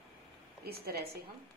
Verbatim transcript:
इस तरह से हम